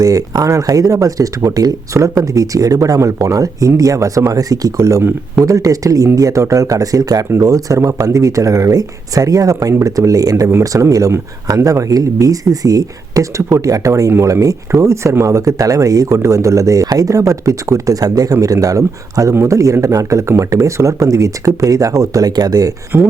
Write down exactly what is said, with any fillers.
ஆனால் ஹைதராபாத் டெஸ்ட் போட்டியில் சுழற்பந்து வீச்சு எடுபடாமல் போனால் இந்தியா வசமாக சிக்கிக்கொள்ளும். முதல் டெஸ்டில் இந்தியா தோற்றால் கடைசியில் கேப்டன் ரோஹித் சர்மா பந்து வீச்சாளர்களை சரியாக பயன்படுத்தவில்லை என்ற விமர்சனம் எழும். அந்த வகையில் பிசிசிஐ டெஸ்ட் போட்டி அட்டவணையின் மூலமே ரோஹித் சர்மாவுக்கு தலைவலியை கொண்டு வந்துள்ளது. ஹைதராபாத் பிட்ச் குறித்த சந்தேகம் இருந்தாலும் அது முதல் இரண்டு நாட்களுக்கு மட்டுமே சுழற்பந்து வீச்சுக்கு பெரிதாக ஒத்துழைக்காது.